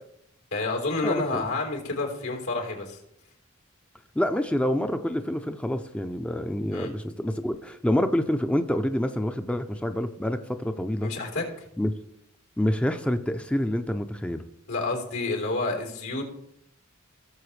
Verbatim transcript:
يعني اظن ان انا اه هعمل كده في يوم فرحي بس. لا ماشي، لو مره كل فين وفين خلاص يعني، ما يعني مش مست... بس لو مره كل فين وفين وانت اوريدي مثلا واخد بالك من شعرك بقاله بقالك فتره طويله، مش هحتاج. مش مش هيحصل التاثير اللي انت متخيله. لا قصدي اللي هو الزيوت